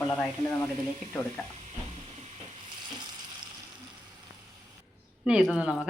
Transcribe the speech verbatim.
കളറായിട്ടുണ്ട്. നമുക്കിതിലേക്ക് ഇട്ട് കൊടുക്കാം. ഇനി ഇതൊന്ന് നമുക്ക്